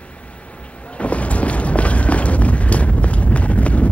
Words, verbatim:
(no speech)